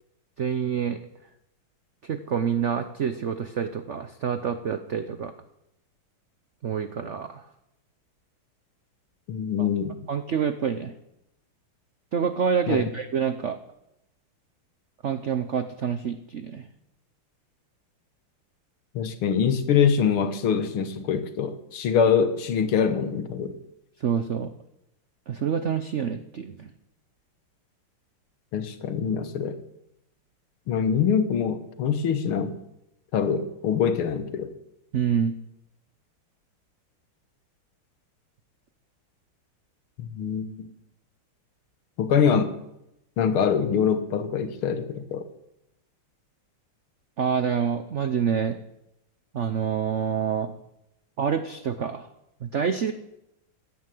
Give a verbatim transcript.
で、結構みんなあっちで仕事したりとか、スタートアップやったりとか多いから、う環境ん。環境がやっぱりね、人が変わるだけでだはい。いぶなんか環境も変わって楽しいっていうね。確かにインスピレーションも湧きそうですね、そこ行くと。違う刺激あるもんね、多分。そうそう。それが楽しいよねっていう。確かにいいな、それ。まあ、ニューヨークも楽しいしな。多分、覚えてないけど。うん。うん。他には、なんかあるヨーロッパとか行きたいとか。ああ、でも、マジね、あのーアルプスとか、大自